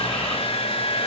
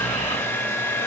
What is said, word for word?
(no speech)